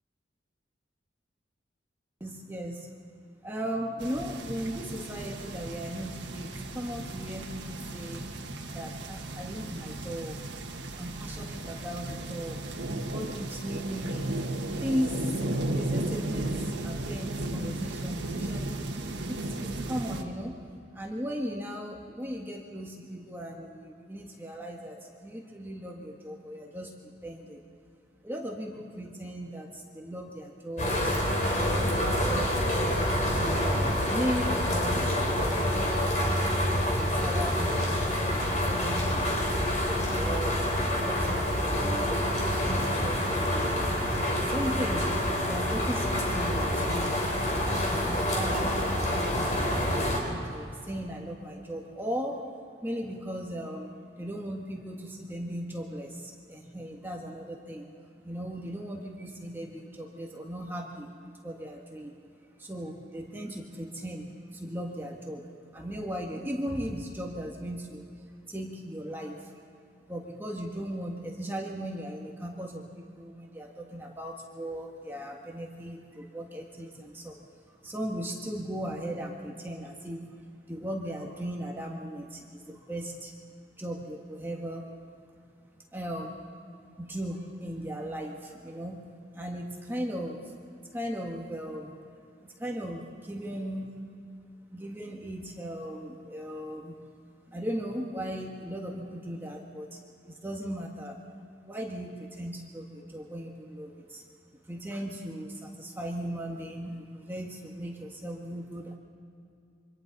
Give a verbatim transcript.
Yes, yes. Um, you know, in this society that we are in today, it's common to hear people say that I, I love my dog. I'm passionate about the dog. What gives me meaning? Things, necessities, and things, conversations, you know, it's, it's common, you know. And when you now, when you get close to people and you begin to realize that do you truly love your job or you're just pretending? A lot of people pretend that they love their job. Saying I love my job, or mainly because um, they don't want people to see them being jobless. Eh, Hey, that's another thing. You know, they don't want people to see them being jobless or not happy with what they are doing. So they tend to pretend to love their job. And meanwhile, you- even if it's a job that's going to take your life, but because you don't want, especially when you are in a campus of people, when they are talking about work, their benefit, the work ethics, and so, some will still go ahead and pretend as if the work they are doing at that moment is the best job they could ever um, do in their life, you know, and it's kind of, it's kind of, um, it's kind of giving giving it um, um, I don't know why a lot of people do that, but it doesn't matter. Why do you pretend to love your job when you don't love it? You pretend to satisfy human being, you pretend to make yourself look good